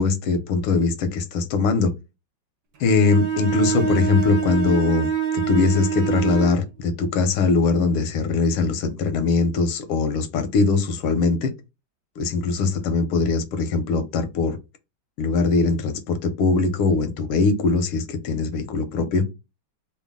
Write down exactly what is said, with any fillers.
este punto de vista que estás tomando. Em, incluso, por ejemplo, cuando te tuvieses que trasladar de tu casa al lugar donde se realizan los entrenamientos o los partidos usualmente, pues incluso hasta también podrías, por ejemplo, optar por, en lugar de ir en transporte público o en tu vehículo, si es que tienes vehículo propio,